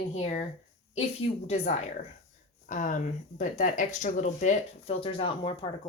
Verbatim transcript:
in here if you desire. Um, but that extra little bit filters out more particles